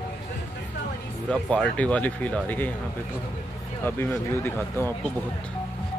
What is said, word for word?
पूरा पार्टी वाली फील आ रही है यहाँ पे। तो अभी मैं व्यू दिखाता हूँ आपको, बहुत